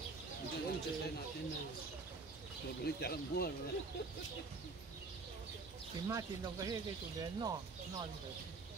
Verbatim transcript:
Ceritain natin na paborito ang buwan. Si Martin nung kasi kay Tulen, no? No,